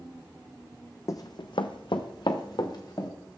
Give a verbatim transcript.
(no speech)